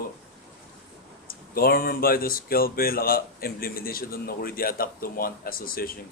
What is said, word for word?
Government by the scale be laga implementation don nokori dia tap to mon association